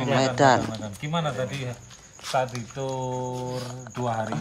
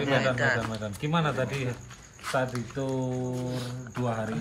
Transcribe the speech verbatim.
Medan. Gimana tadi saat itu dua hari